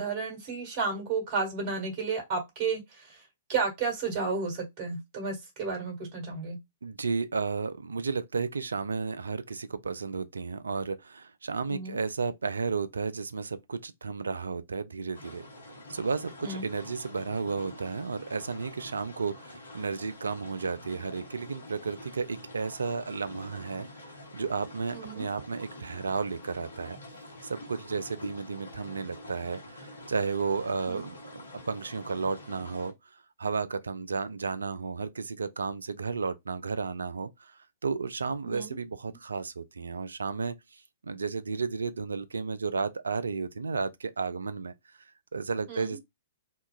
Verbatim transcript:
साधारण सी शाम को खास बनाने के लिए आपके क्या-क्या सुझाव हो सकते हैं? तो मैं इसके बारे में पूछना चाहूँगी। जी अ, मुझे लगता है कि शामें हर किसी को पसंद होती हैं और शाम एक हुँ, ऐसा पहर होता है जिसमें सब कुछ थम रहा होता है धीरे-धीरे। सुबह सब कुछ हुँ, एनर्जी से भरा हुआ होता है और ऐसा नहीं है कि शाम को एनर्जी कम हो जाती है हर एक की, लेकिन प्रकृति का एक ऐसा लम्हा है जो आप में हुँ, अपने हुँ, आप में एक ठहराव लेकर आता है। सब कुछ जैसे धीमे-धीमे थमने लगता है, चाहे वो हुँ, अ, पंछियों का लौटना हो, हवा का थम जा जाना हो, हर किसी का काम से घर लौटना, घर आना हो, तो शाम वैसे हुँ, भी बहुत ख़ास होती हैं और शामें जैसे धीरे-धीरे धुंधलके में जो रात आ रही होती है ना, रात के आगमन में, तो ऐसा लगता है जिस हुँ,